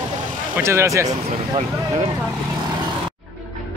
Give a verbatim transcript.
Muchas gracias. Vale.